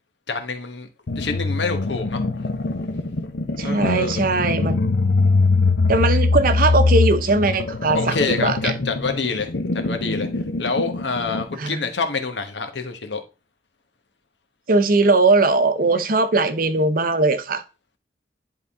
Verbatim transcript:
จานหนึ่งมันชิ้นหนึ่งไม่ถูกถูกเนาะเอใช่ใช่อมันแต่มันคุณภาพโอเคอยู่ใช่ไหมคะโอเคสามสิบครับจัดบาทเนี่ยจัดว่าดีเลยจัดว่าดีเลยแล้วเอ่อคุณกิฟต์เนี่ยชอบเมนูไหนครับที่ซูชิโร่ซูชิโร่เหรอโอ้ชอบหลายเมนูมากเลยค่ะ